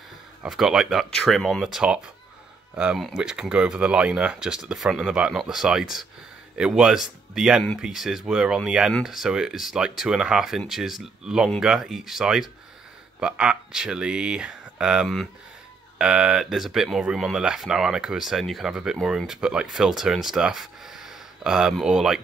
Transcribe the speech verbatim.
I've got like that trim on the top, um, which can go over the liner just at the front and the back, not the sides. It was, the end pieces were on the end, so it is like two and a half inches longer each side. But actually, um, uh, there's a bit more room on the left now. Annika was saying you can have a bit more room to put like filter and stuff, um, or like